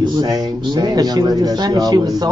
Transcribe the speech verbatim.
Same, same young lady that she always.